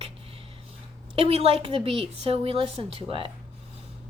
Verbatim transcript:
And we like the beat, so we listen to it.